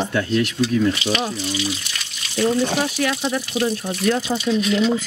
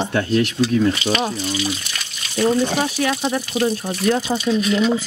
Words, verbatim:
تهیهش بگی مقدارش. اون مقدارش یک قدر خودم میخواد زیاد خواستم دیگه